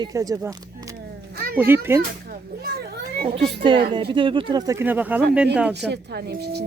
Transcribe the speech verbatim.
Peki acaba? Hmm. Bu hipin otuz TL. Bir de öbür taraftakine bakalım. Ben de alacağım.